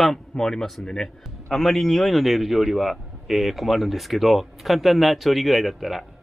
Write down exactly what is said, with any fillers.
パンもありますんでね。あんまり匂いの出る料理は、えー、困るんですけど、簡単な調理ぐらいだったら